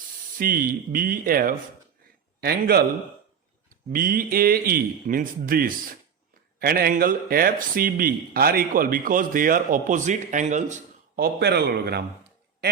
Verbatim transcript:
C B F, angle B A E means this, and angle F C B are equal because they are opposite angles of parallelogram.